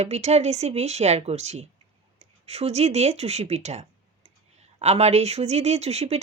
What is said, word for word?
পিঠার recipe share করছি। সুজি দিয়ে চুষি পিঠা। আমার এই সুজি দিয়ে চুষি পিঠা